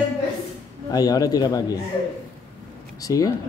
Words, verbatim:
Ahí, ahora tira para aquí. ¿Sigue?